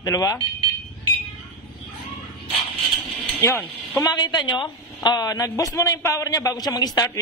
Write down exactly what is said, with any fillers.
Dalawa. Yun. Kung makita nyo, uh, nag-boost muna yung power niya bago siya mag-start.